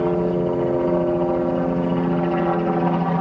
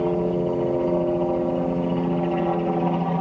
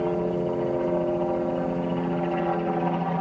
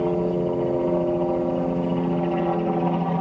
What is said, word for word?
(no speech)